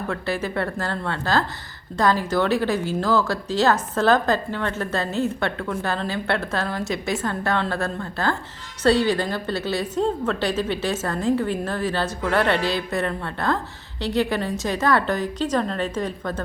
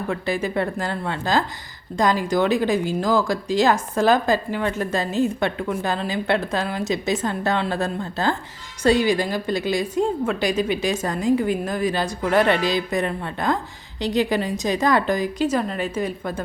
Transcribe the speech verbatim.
బొట్టు అయితే పెడుతున్నాను అనమాట. దానికి తోడు ఇక్కడ విన్నో ఒకటి అస్సలు పెట్టనివ్వట్లేదు దాన్ని. ఇది పట్టుకుంటాను నేను పెడతాను అని చెప్పేసి అంటా ఉన్నదనమాట. సో ఈ విధంగా పిలకలేసి బొట్టు అయితే పెట్టేశాను. ఇంక విన్నో విరాజ్ కూడా రెడీ అయిపోయారనమాట. ఇంక ఇక్కడ నుంచి అయితే ఆటో ఎక్కి జొన్నడు అయితే వెళ్ళిపోతాం.